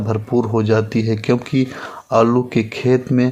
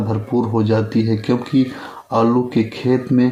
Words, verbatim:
भरपूर हो जाती है, क्योंकि आलू के खेत में